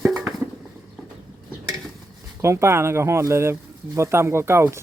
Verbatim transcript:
ของป้านั่นก็ฮอดเลยบ่ต่ำกว่าเก้า